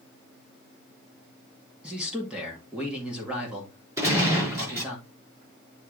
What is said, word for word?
As he stood there, waiting his arrival, caught his eye.